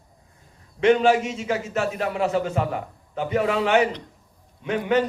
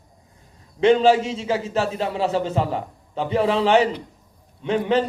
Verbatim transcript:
Belum lagi jika kita tidak merasa bersalah, tapi orang lain memen